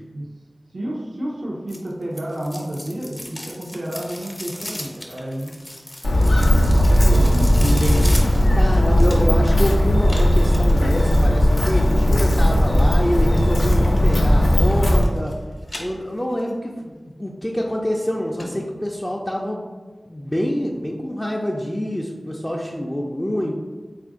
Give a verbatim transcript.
Se o, se o surfista pegar a onda dele, isso é considerado um peixe. Caramba, eu, eu acho que eu vi uma questão dessa, parece que o Pedro estava lá e ele resolveu não pegar a onda. Eu, eu não lembro que, o que, que aconteceu, não. Só sei que o pessoal estava bem, bem com raiva disso, o pessoal xingou muito.